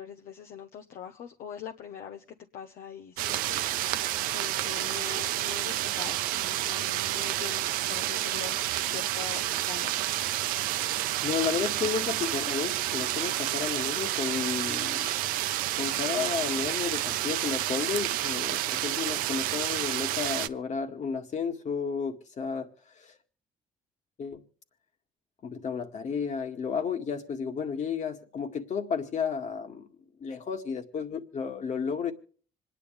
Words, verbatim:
¿Varias veces en otros trabajos o es la primera vez que te pasa y sientes como que no, no eres capaz o no tienes para resolver cierta situación? No, la verdad es que no es la primera vez que me suele pasar a menudo con, con cada nuevo desafío que me pongo. Eh, por ejemplo, una que me pongo de meta lograr un ascenso, quizá eh, completar una tarea y lo hago y ya después digo, bueno, ya llegas, como que todo parecía mm, lejos y después lo, lo logro y